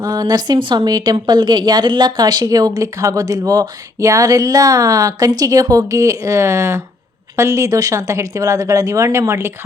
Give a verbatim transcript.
ನರಸಿಂಹಸ್ವಾಮಿ ಟೆಂಪಲ್ಗೆ ಯಾರೆಲ್ಲ ಕಾಶಿಗೆ ಹೋಗ್ಲಿಕ್ಕೆ ಆಗೋದಿಲ್ವೋ, ಯಾರೆಲ್ಲ ಕಂಚಿಗೆ ಹೋಗಿ ಪಲ್ಲಿ ದೋಷ ಅಂತ ಹೇಳ್ತೀವಲ್ಲ, ಅದುಗಳ ನಿವಾರಣೆ ಮಾಡಲಿಕ್ಕೆ